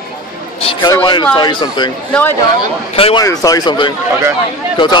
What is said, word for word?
Kelly wanted to tell you something. No, I don't. Kelly wanted to tell you something. Okay. Go tell